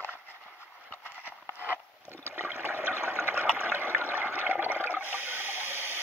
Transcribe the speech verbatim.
(no speech)